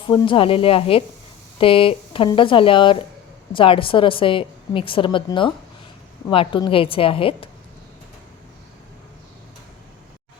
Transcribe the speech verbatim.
वाफवून झालेले आहेत ते थंड झाल्यावर जाडसर असे मिक्सरमधनं वाटून घ्यायचे आहेत।